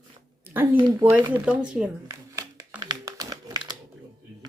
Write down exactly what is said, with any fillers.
อันนี้บวยคือต้องชิม